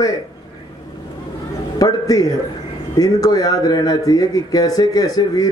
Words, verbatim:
पड़ती है। इनको याद रहना चाहिए कि कैसे कैसे वीर